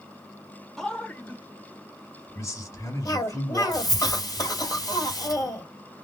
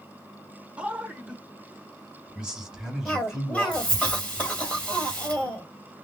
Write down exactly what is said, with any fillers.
Missus Tanager. No, no.